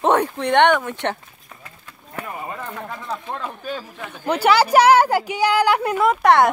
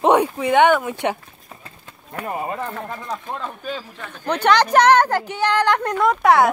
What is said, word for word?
Uy, cuidado, muchachos. Bueno, ahora a sacarse las coras ustedes, muchachos. Muchachas, aquí ya las minutas.